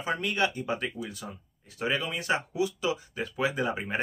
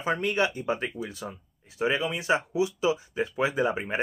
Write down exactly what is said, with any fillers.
Farmiga y Patrick Wilson. La historia comienza justo después de la primera